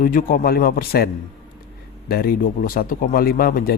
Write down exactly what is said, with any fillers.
tujuh koma lima persen. Dari dua puluh satu koma lima menjadi